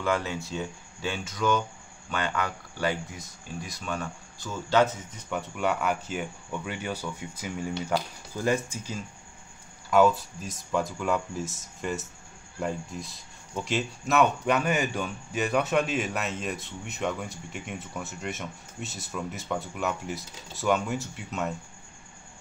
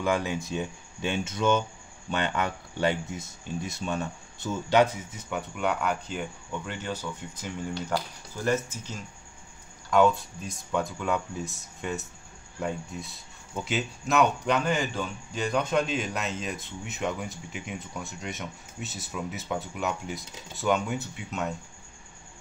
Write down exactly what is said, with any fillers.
length here, then draw my arc like this in this manner. So that is this particular arc here of radius of fifteen millimeter. So let's thicken out this particular place first like this. Okay, now we are not yet done. There's actually a line here too which we are going to be taking into consideration, which is from this particular place. So I'm going to pick my